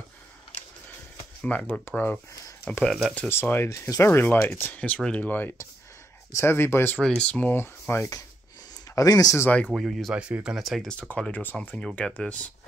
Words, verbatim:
MacBook Pro and put that to the side. It's very light. It's really light. It's heavy, but it's really small. Like, I think this is like what you'll use. Like, if you're going to take this to college or something, you'll get this.